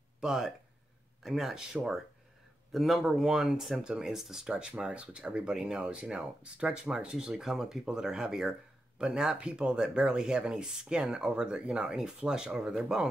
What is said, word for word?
but I'm not sure. The number one symptom is the stretch marks, which everybody knows. You know, stretch marks usually come with people that are heavier, but not people that barely have any skin over the, you know, any flesh over their bones.